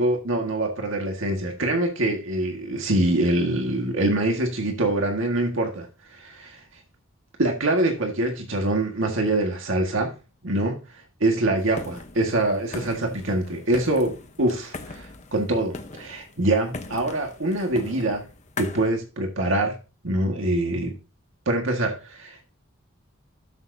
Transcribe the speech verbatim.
no, no va a perder la esencia. Créeme que eh, si el, el maíz es chiquito o grande, no importa. La clave de cualquier chicharrón, más allá de la salsa, ¿no? Es la yahua, esa, esa salsa picante. Eso, uff, con todo. Ya, ahora, una bebida que puedes preparar, ¿no? Eh, para empezar,